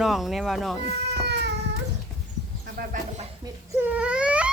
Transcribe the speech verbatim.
น้องเนี่ยว่าน้องไปไปไปไป